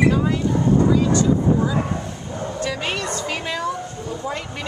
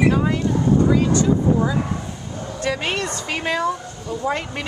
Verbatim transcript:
nine three two four. Demi is female, a white mini.